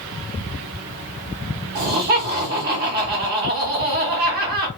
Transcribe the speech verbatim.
(no speech)